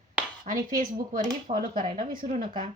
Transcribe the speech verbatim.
आणि फेसबुकवरही फॉलो करायला विसरू नका.